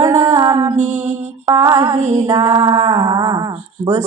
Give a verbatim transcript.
आम्ही पाहिला. बस